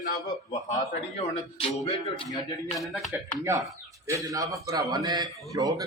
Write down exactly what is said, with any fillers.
जनाब वहा तड़ी हुण दोवें झोटियां जड़ियां ने ना कट्ठियां ये जनाब भरावां ने शौक